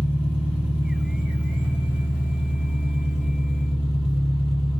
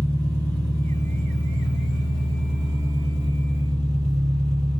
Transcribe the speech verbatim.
(no speech)